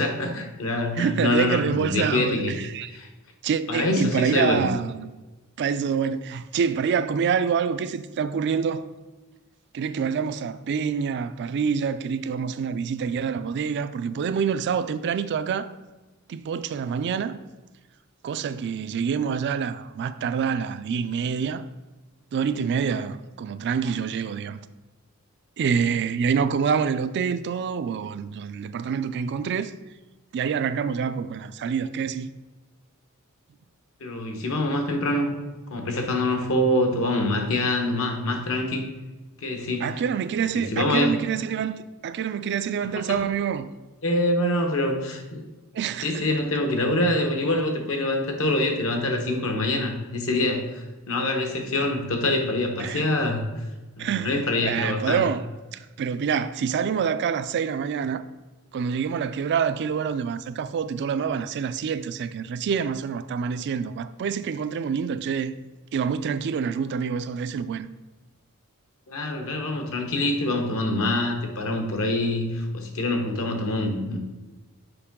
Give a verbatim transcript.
No, no, Tenés que no, reembolsar, boludo. difícil. Che, Para y eso sí para ir soy buenísimo. a. Para eso, bueno. Che, para ir a comer algo, algo, ¿qué se te está ocurriendo? ¿Querés que vayamos a Peña, a Parrilla? ¿Querés que vamos a una visita guiada a la bodega? Porque podemos irnos el sábado tempranito de acá, tipo ocho de la mañana, cosa que lleguemos allá a la, más tardar a las diez y media, dos horitas y media, como tranqui yo llego, digamos. Eh, y ahí nos acomodamos en el hotel, todo, o en el departamento que encontrés, y ahí arrancamos ya con, con las salidas, ¿qué decir? Pero y si vamos más temprano, como que sacándonos fotos, vamos mateando, más, más tranqui, ¿qué ¿A qué decís? hora me quiere Y hacer, si a qué vamos hora me quiere hacer levantar, a qué hora me quiere hacer levantar el sábado, a... amigo? Eh, bueno, pero si ese día no tengo que laburar, eh, igual vos te puedes levantar todos los días, te levantas a las cinco de la mañana. Ese día no hagas la excepción, total es para ir a pasear, no es para ir a Eh, podemos, trabajar. pero mirá, si salimos de acá a las seis de la mañana, cuando lleguemos a la quebrada, aquí el lugar donde van a sacar fotos y todo lo demás van a ser las siete, o sea que recién más o menos va a estar amaneciendo. Va- puede ser que encontremos lindo, che, y va muy tranquilo en la ruta, amigo, eso, eso es lo bueno. Claro, claro, vamos tranquilitos, vamos tomando mate, paramos por ahí, o si querés nos juntamos a tomar un,